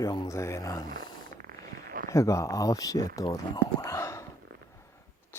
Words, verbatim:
수영사에는 해가 아홉 시에 떠오르는구나.